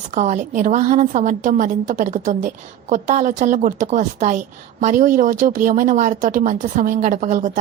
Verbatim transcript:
చేసుకోవాలి. నిర్వహణ సామర్థ్యం మరింత పెరుగుతుంది. కొత్త ఆలోచనలు గుర్తుకు వస్తాయి మరియు ఈరోజు ప్రియమైన వారితోటి మంచి సమయం గడపగలుగుతారు.